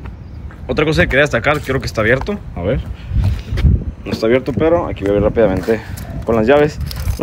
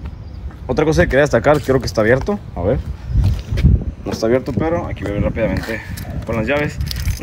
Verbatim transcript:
Otra cosa que quería destacar, creo que está abierto. A ver. No está abierto, pero aquí voy a ver rápidamente con las llaves.